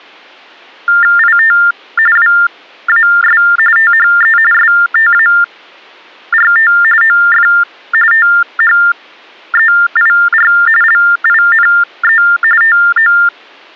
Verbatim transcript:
(no speech)